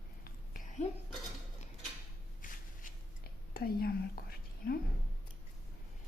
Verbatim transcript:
Ok, tagliamo il cordino.